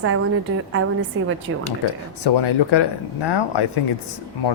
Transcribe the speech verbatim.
I want to do. I want to see what you want okay. to do. So when I look at it now, I think it's more